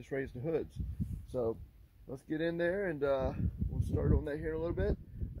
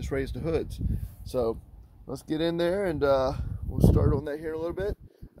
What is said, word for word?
just raised the hoods. So let's get in there and uh, we'll start on that here in a little bit.